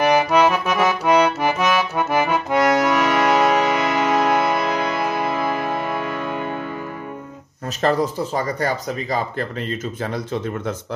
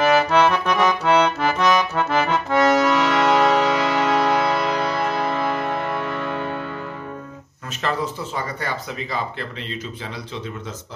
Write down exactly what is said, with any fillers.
नमस्कार दोस्तों, स्वागत है आप सभी का आपके अपने YouTube चैनल चौधरी ब्रदर्स पर।